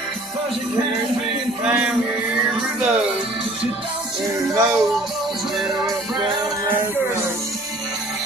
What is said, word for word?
Cause you can't be playing with love. She don't you know,